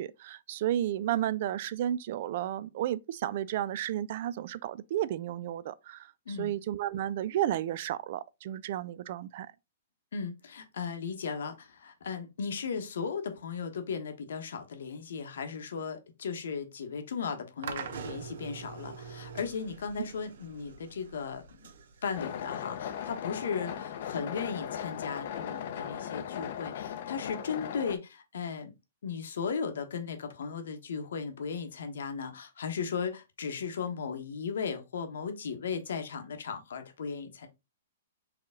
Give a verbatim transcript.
所以慢慢的时间久了，我也不想为这样的事情大家总是搞得别别扭扭的，所以嗯。就慢慢的越来越少了，就是这样的一个状态。嗯，呃，理解了。呃，你是所有的朋友都变得比较少的联系，还是说就是几位重要的朋友联系变少了？而且你刚才说你的这个伴侣呢，哈，他不是很愿意参加这种的一些聚会，他是针对呃你所有的跟那个朋友的聚会不愿意参加呢，还是说只是说某一位或某几位在场的场合他不愿意参？